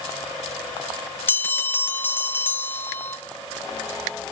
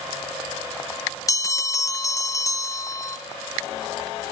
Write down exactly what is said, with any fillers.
(no speech)